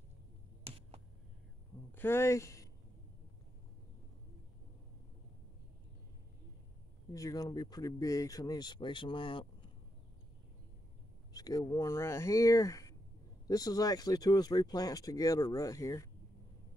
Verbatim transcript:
Okay. These are going to be pretty big, so I need to space them out. Let's go one right here. This is actually two or three plants together right here.